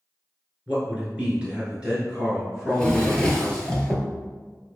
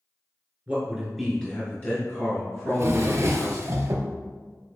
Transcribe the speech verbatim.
What would it be to have the dead Carl crawling around your house again?